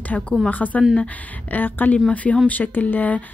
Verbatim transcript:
حكومة، خاصة قلي ما فيهم شكل